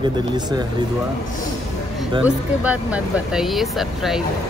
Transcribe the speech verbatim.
दिल्ली से हरिद्वार, उसके बाद मत बताइए, सरप्राइज है।